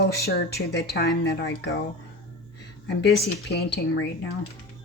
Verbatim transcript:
closer to the time that I go. I'm busy painting right now.